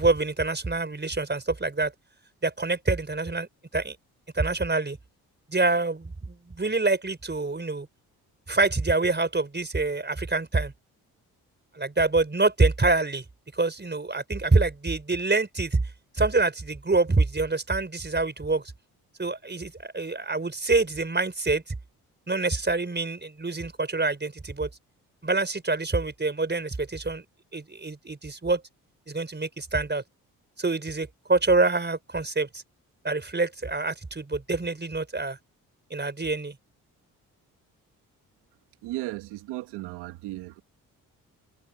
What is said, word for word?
involved in international relations and stuff like that. They are connected international inter, internationally. They are really likely to you know fight their way out of this uh, African time like that, but not entirely because you know I think I feel like they they learnt it something that they grew up with. They understand this is how it works. So it, it, I I would say it is a mindset, not necessarily mean losing cultural identity, but balancing tradition with the modern expectation. It, it, it is what is going to make it stand out. So it is a cultural concept that reflects our attitude, but definitely not uh, in our D N A. Yes, it's not in our D N A.